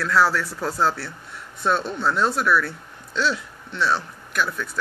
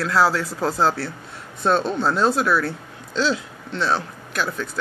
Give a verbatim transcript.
and how they're supposed to help you. So, oh, my nails are dirty. Ugh, no, gotta fix that.